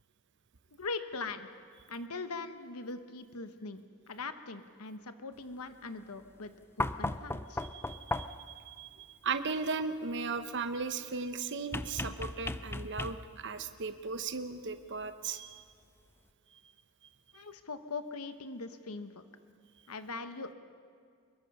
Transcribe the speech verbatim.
Great plan. Until then, we will keep listening, adapting, and supporting one another with open hearts. Until then, may our families feel seen, supported, and loved as they pursue their paths. Thanks for co creating this framework. I value